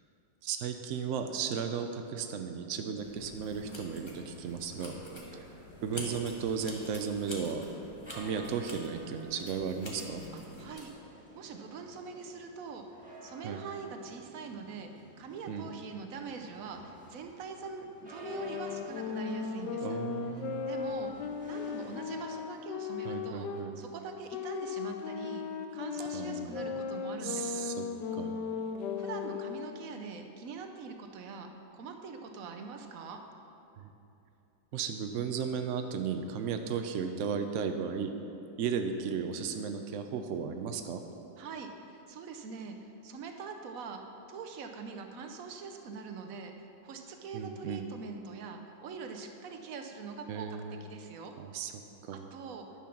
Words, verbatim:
最近は白髪を隠すために一部だけ染める人もいると聞きますが、部分染めと全体染めでは髪や頭皮への影響に違いはありますか？はい、もし部分染めにすると染める範囲が小さいので、髪や頭皮へのダメージは全体染めよりは少なくなりやすいんです。でも何度も同じ場所だけを染めると、そこだけ傷んでしまったり乾燥しやすくなることもあるんです。そっか。普段の髪のケアで気になっていることや困っていることはありますか？もし部分染めの後に髪や頭皮をいたわりたい場合、家でできるおすすめのケア方法はありますか？はい、そうですね。染めた後は頭皮や髪が乾燥しやすくなるので、保湿系のトリートメントやオイルでしっかりケアするのが効果的ですよ。あ、そっか。あと、